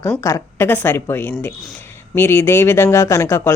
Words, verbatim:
కరెక్ట్గా సరిపోయింది. మీరు ఇదే విధంగా కనుక